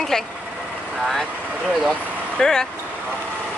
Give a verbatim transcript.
Egentlig. Nej, jag tror det är dem. Tror du det? Ja.